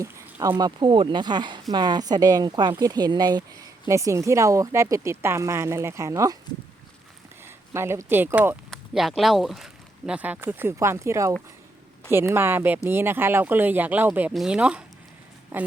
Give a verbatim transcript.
เอามาพูดนะคะมาแสดงความคิดเห็นในในสิ่งที่เราได้ไปติดตามมานั่นแหละค่ะเนาะมาแล้วเจก็อยากเล่านะคะคือคือความที่เราเห็นมาแบบนี้นะคะเราก็เลยอยากเล่าแบบนี้เนาะ